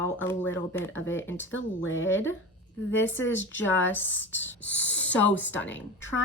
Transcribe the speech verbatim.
a little bit of it into the lid. This is just so stunning. Try